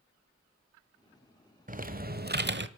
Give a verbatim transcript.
(no speech)